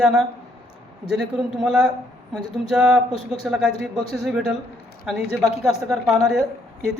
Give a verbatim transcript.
ना, जेणेकरून तुम्हाला म्हणजे तुमच्या पशुपक्षाला काहीतरी बक्षीसही भेटेल आणि जे बाकी कास्तकार पाहणारे येते